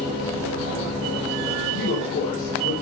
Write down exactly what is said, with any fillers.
You, of course,